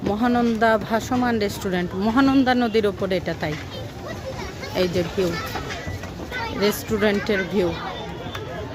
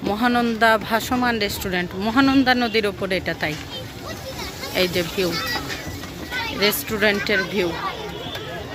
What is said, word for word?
মহানন্দা ভাসমান রেস্টুরেন্ট, মহানন্দা নদীর ওপরে এটা। তাই এই যে ভিউ, রেস্টুরেন্টের ভিউ।